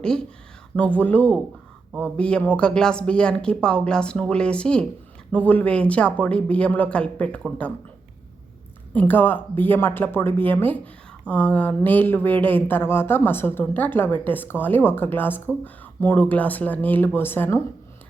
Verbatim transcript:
కాబట్టి నువ్వులు బియ్యం ఒక గ్లాస్ బియ్యానికి పావు గ్లాస్ నువ్వులు వేసి నువ్వులు వేయించి ఆ పొడి బియ్యంలో కలిపి పెట్టుకుంటాం. ఇంకా బియ్యం అట్లా పొడి బియ్యమే నీళ్ళు వేడైన తర్వాత మసులుతుంటే అట్లా పెట్టేసుకోవాలి. ఒక గ్లాసుకు మూడు గ్లాసుల నీళ్ళు పోసాను.